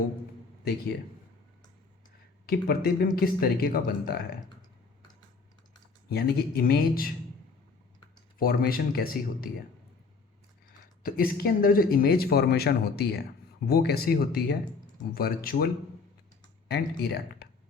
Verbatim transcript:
देखिए कि प्रतिबिंब किस तरीके का बनता है, यानी कि इमेज फॉर्मेशन कैसी होती है। तो इसके अंदर जो इमेज फॉर्मेशन होती है वो कैसी होती है, वर्चुअल एंड इरेक्ट।